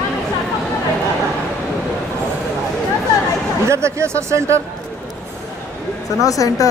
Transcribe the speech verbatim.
इधर देखिए sir centre, सना centre.